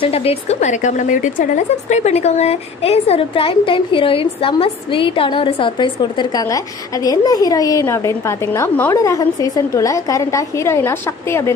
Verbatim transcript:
Updates மறக்காம நம்ம YouTube சேனலை சப்ஸ்கிரைப் பண்ணிக்கோங்க. ஏஸ் ஒரு பிரைம் டைம் ஹீரோயின் செம்ம ஸ்வீட்டான ஒரு சர்ப்ரைஸ் கொடுத்துருக்காங்க. அது என்ன ஹீரோயின் அப்படின்னு பார்த்தீங்கன்னா, மௌனராகம் சீசன் டூல கரண்டா ஹீரோயினா சக்தி அப்படின்னு